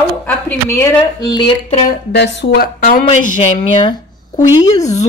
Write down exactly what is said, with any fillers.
Qual a primeira letra da sua alma gêmea? Quizu.